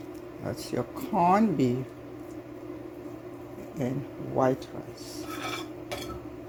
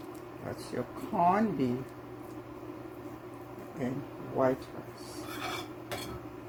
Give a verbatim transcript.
That's your corned beef and white rice.